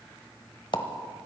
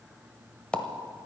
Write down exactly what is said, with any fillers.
(no speech)